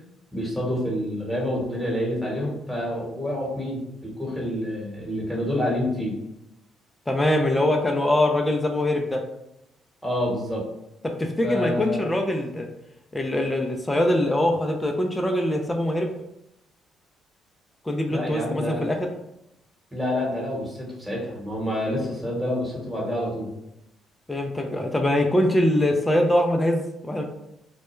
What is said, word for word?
بيصطادوا في الغابة والدنيا ليلت عليهم، فوقعوا في مين؟ في الكوخ ال- اللي كانوا دول قاعدين فيه. تمام، اللي هو كانوا اه الراجل ذبحه هرب ده. اه بالظبط. طب ف تفتكر ما يكونش الراجل ده- ال- ال- الصياد اللي هو خطيبته، ما يكونش الراجل اللي حسابه ما هرب؟ يكون دي لا بلوت يا تويست عم مثلا في لا. الاخر. لا لا، ده لقوا جثته في ساعتها، ما هم لسه الصياد ده لقوا جثته بعدها على طول. فهمتك. طب ما يكونش الصياد ده هو احمد عز؟